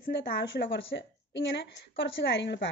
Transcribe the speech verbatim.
ന്റെ ആവശ്യമുള്ള കുറച്ച് ഇങ്ങനെ കുറച്ച് കാര്യങ്ങൾ